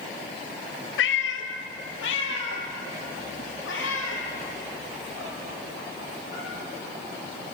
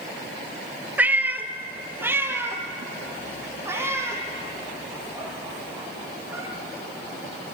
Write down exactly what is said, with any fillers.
(no speech)